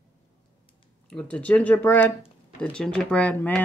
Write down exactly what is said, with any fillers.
with the gingerbread. The gingerbread man.